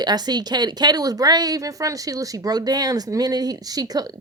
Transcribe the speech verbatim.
I see Katie. Katie was brave in front of Sheila. She broke down the minute he, she